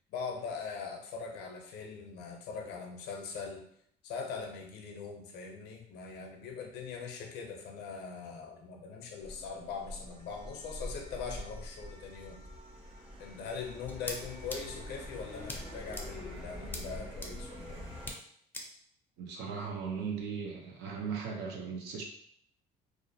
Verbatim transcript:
بقعد بقى اتفرج على فيلم، اتفرج على مسلسل، ساعات على ما يجيلي نوم، فاهمني؟ ما يعني بيبقى الدنيا ماشيه كده، فانا ما بنامش الا الساعه اربعة مثلا، اربعة ونص، واصحى ستة بقى عشان اروح الشغل تاني يوم. انت هل النوم ده يكون كويس وكافي، ولا انا محتاج اعمل نوم بقى كويس ولا ايه؟ بصراحة هو النوم دي أهم حاجة عشان تستشفى.